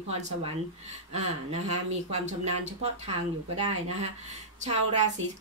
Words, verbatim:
พรสวรรค์อ่านะคะมีความชำนาญเฉพาะทางอยู่ก็ได้นะคะชาวราศี